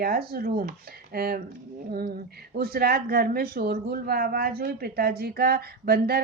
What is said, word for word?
Room. उस रात घर में शोरगुल व आवाज़ हुई। पिताजी का बंदर